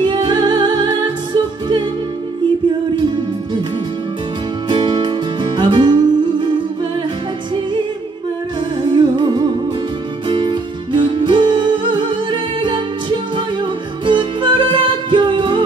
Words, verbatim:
약속된 이별인데 아무 말 하지 말아요. 눈물을 감추어요. 눈물을 아껴요.